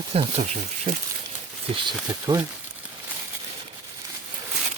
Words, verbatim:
Это тоже уже здесь все такое.